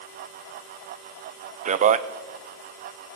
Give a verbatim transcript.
Stand by.